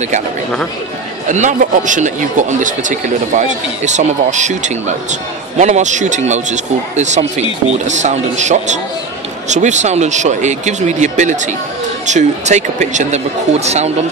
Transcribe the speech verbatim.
the gallery. Uh-huh. Another option that you've got on this particular device is some of our shooting modes. One of our shooting modes is called is something called a sound and shot. So with sound and shot, it gives me the ability to take a picture and then record sound on